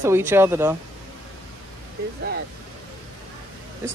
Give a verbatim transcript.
to each other though. Exactly.